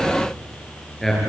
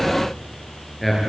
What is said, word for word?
Yeah.